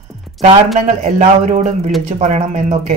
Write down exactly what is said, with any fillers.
കാരണങ്ങൾ എല്ലാവരോടും വിളിച്ചു പറയണം എന്നൊക്കെ